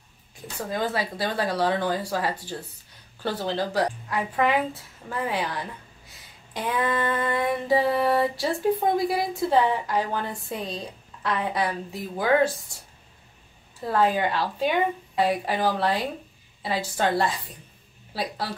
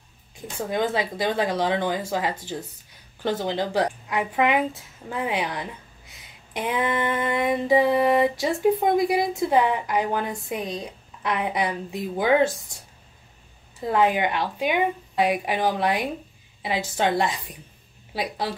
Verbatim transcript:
Okay, so there was like there was like a lot of noise, so I had to just close the window. But I pranked my man, and uh, just before we get into that, I want to say I am the worst liar out there. Like, I know I'm lying, and I just start laughing, like